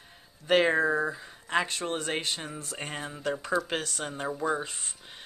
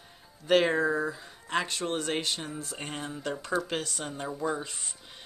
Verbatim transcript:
their actualizations and their purpose and their worth